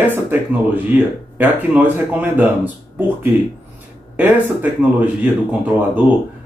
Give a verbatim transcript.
Essa tecnologia é a que nós recomendamos. Por quê? Essa tecnologia do controlador